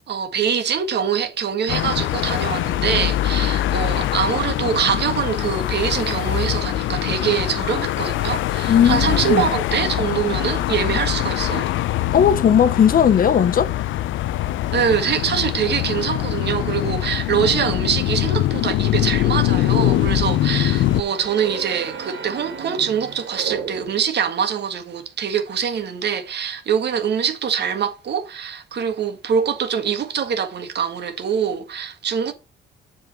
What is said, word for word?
어 베이징 경유해 경유해 가지고 다녀왔는데 어 아무래도 가격은 그 베이징 경유해서 가니까 되게 저렴했거든요. 한 삼십만 음. 원대 정도면은 예매할 수가 있어요. 어 정말 괜찮은데요 완전? 네. 세 사실 되게 괜찮거든요. 그리고 러시아 음식이 생각보다 입에 잘 맞아요. 그래서 어 저는 이제 그때 홍콩, 중국 쪽 갔을 때 음식이 안 맞아 가지고 되게 고생했는데 여기는 음식도 잘 맞고 그리고 볼 것도 좀 이국적이다 보니까 아무래도 중국